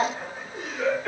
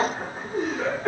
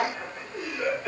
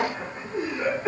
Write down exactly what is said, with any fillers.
(no speech)